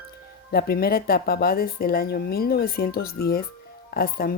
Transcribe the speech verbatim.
La primera etapa va desde el año mil novecientos diez hasta